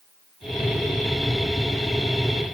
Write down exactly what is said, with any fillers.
(no speech)